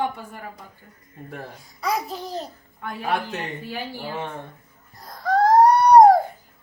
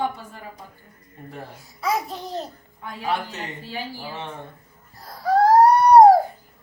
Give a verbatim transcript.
Папа зарабатывает. Да. А ты? А я а нет. Ты? Я нет. А.